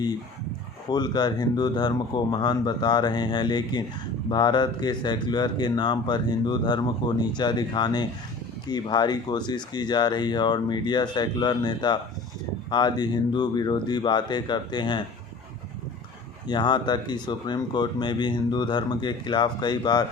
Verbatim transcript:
खोलकर हिंदू धर्म को महान बता रहे हैं, लेकिन भारत के सेक्युलर के नाम पर हिंदू धर्म को नीचा दिखाने की भारी कोशिश की जा रही है और मीडिया सेक्युलर नेता आदि हिंदू विरोधी बातें करते हैं। यहाँ तक कि सुप्रीम कोर्ट में भी हिंदू धर्म के खिलाफ कई बार